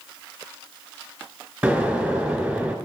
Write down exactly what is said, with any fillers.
(no speech)